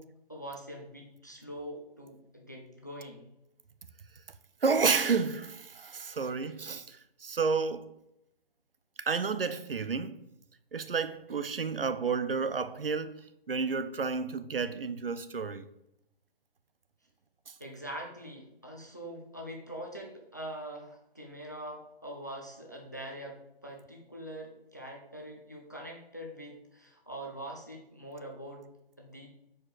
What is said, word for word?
was a bit slow to get going. Sorry. So I know that feeling. It's like pushing a boulder uphill when you're trying to get into a story. Exactly. Uh, so, uh, with Project uh, Chimera, uh, was uh, there a particular character you connected with, or was it more about the